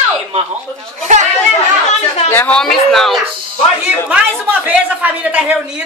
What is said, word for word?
Não é Holmes, não. Mais uma vez a família está reunida.